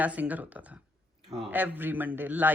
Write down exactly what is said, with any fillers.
Singer होता था every Monday live.